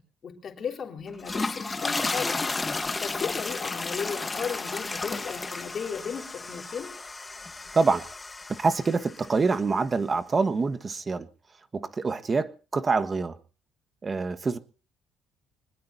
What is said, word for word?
والتكلفة مهمة بس محتاجة حاجة، طب في طريقة عملية أقارن بيها بين الاعتمادية بين التقنيتين؟ طبعا ابحثي كده في التقارير عن معدل الأعطال ومدة الصيانة واكت- واحتياج قطع الغيار. آه، في